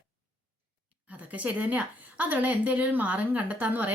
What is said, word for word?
അതൊക്കെ ശരി തന്നെയാ. അതിനുള്ള എന്തെങ്കിലും ഒരു മാർഗം കണ്ടെത്താന്ന് പറയാം.